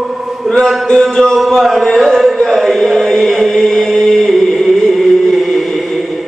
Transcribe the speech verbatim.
रद्द जो पड़ गई